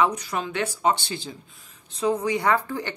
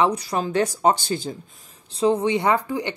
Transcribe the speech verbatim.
out from this oxygen. So we have to